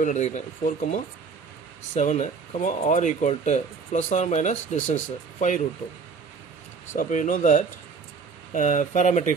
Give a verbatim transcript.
four comma seven comma r equal to plus or minus distance five root two. So you know that uh, parametric